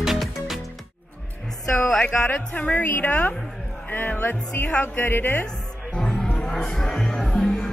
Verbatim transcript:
So I got a tamarita and let's see how good it is.